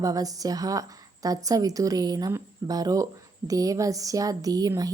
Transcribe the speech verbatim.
భవస్యః తత్సవితురేనం భరో దేవస్య ధీమహి